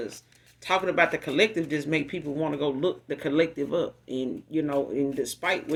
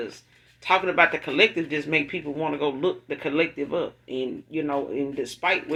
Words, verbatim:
talking about the collective just make people want to go look the collective up. And, you know, and despite what